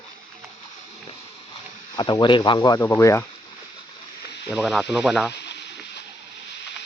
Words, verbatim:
आता वर एक भांगो तो बघूया. हे बघा नाचणं पण हा